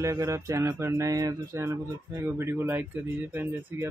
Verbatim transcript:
अगर आप चैनल पर नए हैं तो चैनल को सब्सक्राइब और वीडियो को लाइक कर दीजिए फ्रेंड। जैसे कि